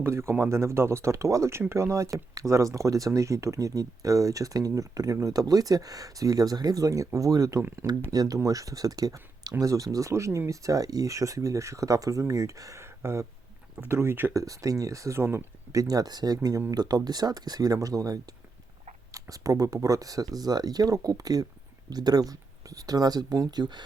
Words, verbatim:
Обидві команди невдало стартували в чемпіонаті, зараз знаходяться в нижній турнірній е, частині турнірної таблиці. Севілья взагалі в зоні виліту. Я думаю, що це все-таки не зовсім заслужені місця, і що Севілья чи Хетафе зуміють е, в другій частині сезону піднятися як мінімум до топ десятки. Севілья, можливо, навіть спробує поборотися за Єврокубки, відрив з тринадцять пунктів